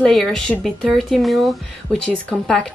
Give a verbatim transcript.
layer should be thirty mil, which is compact